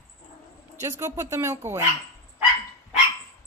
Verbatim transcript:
Just go put the milk away.